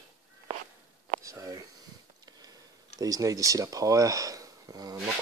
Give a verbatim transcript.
So these need to sit up higher. Um, not